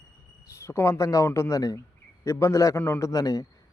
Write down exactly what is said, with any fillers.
సుఖవంతంగా ఉంటుందని, ఇబ్బంది లేకుండా ఉంటుందని